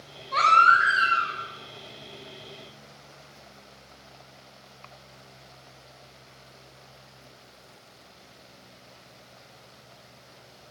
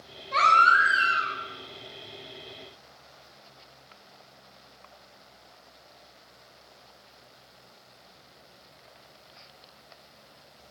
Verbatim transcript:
(no speech)